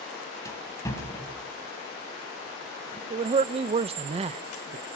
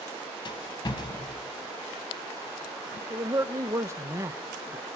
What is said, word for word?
It would hurt me worse than that.